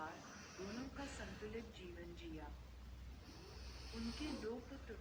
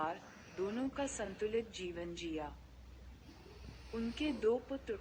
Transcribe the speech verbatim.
दोनों का संतुलित जीवन जिया। उनके दो पुत्र